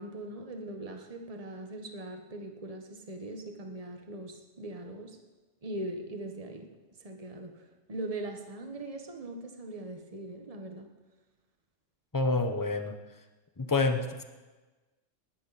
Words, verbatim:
¿no? del doblaje para censurar películas y series y cambiar los diálogos y, y desde ahí se ha quedado. Lo de la sangre y eso no te sabría decir, ¿eh? La verdad. Oh, bueno. Pues